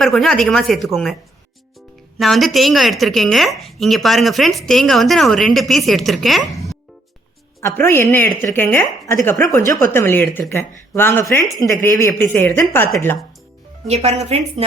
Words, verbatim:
Pepper கொஞ்சம் அதிகமாக சேர்த்துக்கோங்க. நான் வந்து தேங்காய் எடுத்திருக்கேங்க. இங்கே பாருங்கள் ஃப்ரெண்ட்ஸ், தேங்காய் வந்து நான் ஒரு ரெண்டு பீஸ் எடுத்திருக்கேன். அப்புறம் எண்ணெய் எடுத்திருக்கேங்க. அதுக்கப்புறம் கொஞ்சம் கொத்தமல்லி எடுத்திருக்கேன். வாங்க ஃப்ரெண்ட்ஸ், இந்த கிரேவி எப்படி செய்கிறதுன்னு பார்த்துடலாம். இங்கே பாருங்கள் ஃப்ரெண்ட்ஸ்,